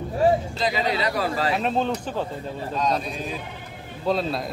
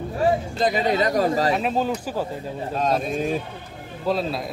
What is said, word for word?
এটা গাড়ি এটা কোন ভাই আপনি মূল উঠছে কত এটা বলেন না